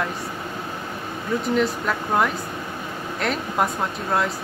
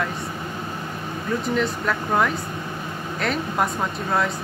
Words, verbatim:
rice, glutinous black rice and basmati rice